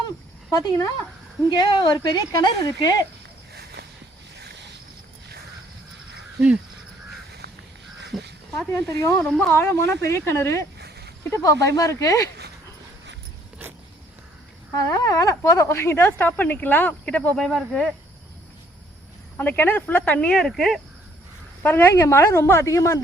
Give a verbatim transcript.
பார்த்தீங்கன்னா இங்கே ஒரு பெரிய கிணறு இருக்கு. பார்த்தீங்கன்னா தெரியும், ரொம்ப ஆழமான பெரிய கிணறு. கிட்ட பயமா இருக்கு. அதனால் வேணாம், போதும், இதாவது ஸ்டாப் பண்ணிக்கலாம். கிட்ட போக பயமா இருக்கு. அந்த கிணறு ஃபுல்லாக தண்ணியாக இருக்குது பாருங்கள். இங்கே மழை ரொம்ப அதிகமாக